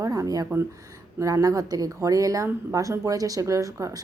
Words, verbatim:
আমি এখন রান্নাঘর থেকে ঘরে এলাম, বাসন পড়েছে সেগুলো